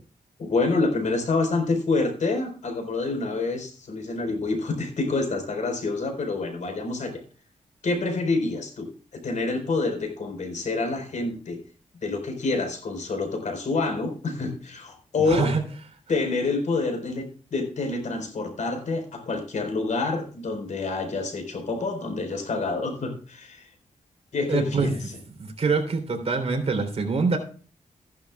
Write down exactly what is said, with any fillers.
Bueno, la primera está bastante fuerte. Hagámoslo de una vez. Es un escenario muy hipotético, está, está graciosa, pero bueno, vayamos allá. ¿Qué preferirías tú? ¿Tener el poder de convencer a la gente de lo que quieras con solo tocar su ano? ¿O tener el poder de, le- de teletransportarte a cualquier lugar donde hayas hecho popó, donde hayas cagado? ¿Qué Eh, prefieres? pues creo que totalmente la segunda.